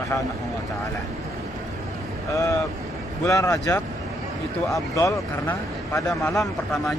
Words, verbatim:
Subhanahu wa ta'ala. Uh, bulan Rajab itu afdol karena pada malam pertamanya